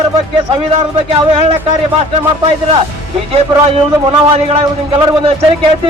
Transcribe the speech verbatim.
ಬಗ್ಗೆ ಸಂವಿಧಾನದ ಬಗ್ಗೆ ಅವಹೇಳನಕಾರಿ ಭಾಷಣ ಮಾಡ್ತಾ ಇದ್ದೀರಾ. ಬಿಜೆಪಿ ರಾಜ್ಯದ ಮನೋವಾದಿಗಳಾಗಿರೋದು ನಿಮ್ಗೆಲ್ಲರಿಗೂ ಒಂದು ಎಚ್ಚರಿಕೆ ಹೇಳ್ತೀವಿ.